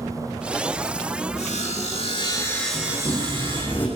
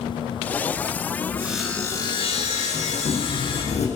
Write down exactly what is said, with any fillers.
(no speech)